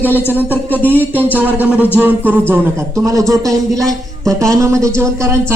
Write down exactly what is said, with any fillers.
गेल्याच्या नंतर कधी त्यांच्या वर्गामध्ये जेवण करून जाऊ नका. तुम्हाला जो टाइम दिलाय त्या टायमामध्ये जेवण करा.